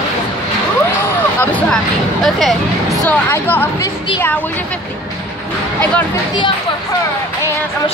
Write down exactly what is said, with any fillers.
I was so happy. Okay, so I got a fifty. Uh, where's your fifty? I got a fifty out for her, and I'm gonna